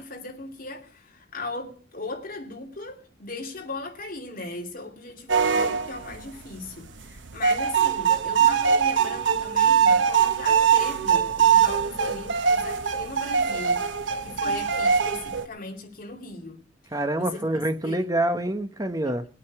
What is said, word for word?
fazer com que a outra dupla deixe a bola cair, né? Esse é o objetivo dele, que é o mais difícil. Mas assim, eu tava lembrando também de como já teve os Jogos Olímpicos aqui no Brasil, que foi aqui especificamente aqui no Rio. Caramba, foi um evento legal, hein, Camila?